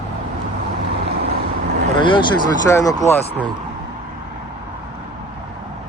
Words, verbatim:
Райончик, звичайно, класний.